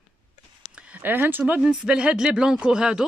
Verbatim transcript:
هانتوما بالنسبه لهاد لي بلانكو هادو